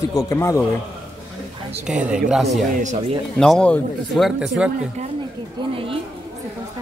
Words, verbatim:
Chico quemado, ¿ve? Qué desgracia. No, suerte, suerte.